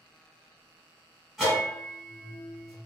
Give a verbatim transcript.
(no speech)